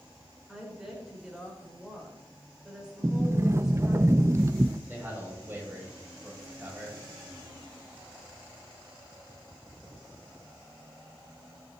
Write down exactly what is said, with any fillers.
I beg to get off of what? But as the whole world is covered. They had a wavering for the cover.